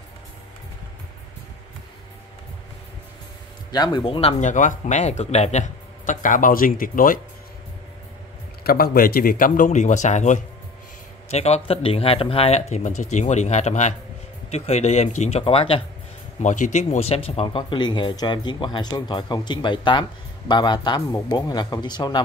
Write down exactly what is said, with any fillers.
Giá mười bốn năm nha các bác, máy này cực đẹp nha, tất cả bao zin tuyệt đối. Các bác về chỉ việc cắm đốn điện và xài thôi. Nếu các bác thích điện hai trăm hai mươi á, thì mình sẽ chuyển qua điện hai trăm hai mươi. Trước khi đi em chuyển cho các bác nha. Mọi chi tiết mua sắm sản phẩm có cái liên hệ cho em chuyển qua hai số điện thoại không chín bảy tám ba ba tám một bốn hay là không chín sáu năm